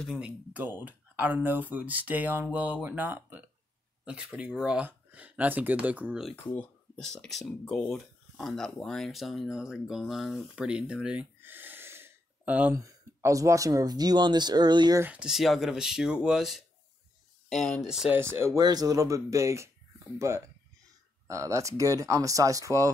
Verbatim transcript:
everything gold. I don't know if it would stay on well or not, but it looks pretty raw. And I think it would look really cool. Just like some gold on that line or something, you know, it's like a gold line. It's pretty intimidating. Um, I was watching a review on this earlier to see how good of a shoe it was. And it says it wears a little bit big, but uh, that's good. I'm a size twelve.